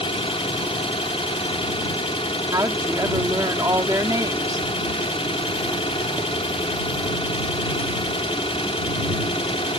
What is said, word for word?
How did you ever learn all their names?